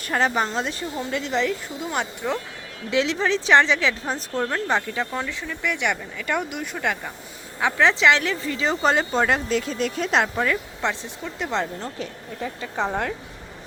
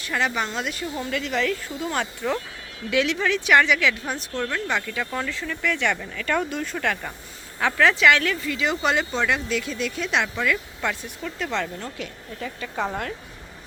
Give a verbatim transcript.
সারা বাংলাদেশে home delivery, শুধুমাত্র delivery charge আগে অ্যাডভান্স করবেন, বাকিটা কন্ডিশনে পেয়ে যাবেন। এটাও দুইশো টাকা। আপনারা চাইলে ভিডিও কলে প্রোডাক্ট দেখে দেখে তারপরে পারচেস করতে পারবেন। ওকে, এটা একটা কালার,